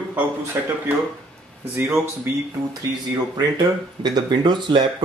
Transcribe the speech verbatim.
How to set up your Xerox B two thirty printer with the Windows laptop.